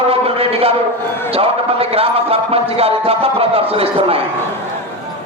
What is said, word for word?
రెడ్డి గారు చౌటపల్లి గ్రామ సర్పంచ్ గారి జత ప్రదర్శనిస్తున్నాయి.